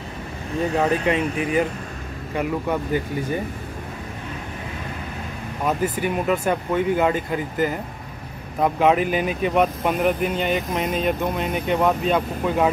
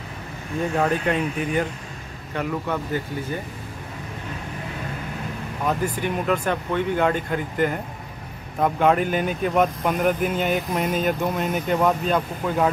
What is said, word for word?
ये गाड़ी का इंटीरियर का लुक आप देख लीजिए। आदिश्री मोटर से आप कोई भी गाड़ी खरीदते हैं तो आप गाड़ी लेने के बाद पंद्रह दिन या एक महीने या दो महीने के बाद भी आपको कोई गाड़ी